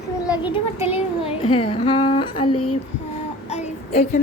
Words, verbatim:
হ্যাঁ হ্যাঁ আলিফ এখানে